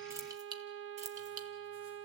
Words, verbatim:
(no speech)